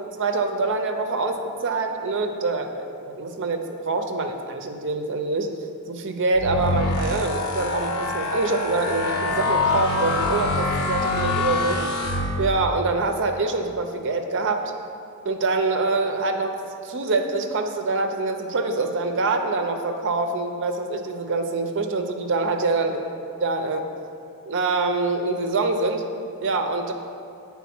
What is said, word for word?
zweitausend Dollar in der Woche ausgezahlt, ne, da muss man jetzt, brauchte man jetzt eigentlich in dem Sinne nicht so viel Geld, aber man, ja, dann auch ein bisschen was angeschafft oder irgendwie Sachen gekauft oder so. Ja, und dann hast du halt eh schon super viel Geld gehabt. Und dann äh, halt noch zusätzlich konntest du dann halt diesen ganzen Produce aus deinem Garten dann noch verkaufen, weißt du was ich, diese ganzen Früchte und so, die dann halt ja dann ja, äh, ähm, in Saison sind. Ja, und